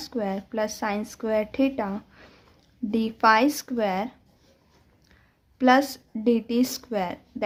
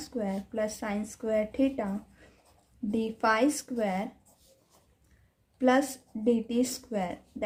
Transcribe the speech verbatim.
square plus sin square theta d phi square plus dt square.